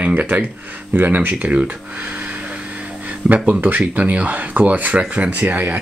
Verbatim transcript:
rengeteg, mivel nem sikerült bepontosítani a kvarc frekvenciáját.